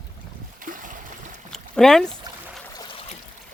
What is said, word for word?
friends